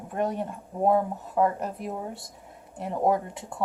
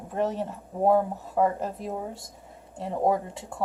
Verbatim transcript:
brilliant, warm heart of yours in order to calm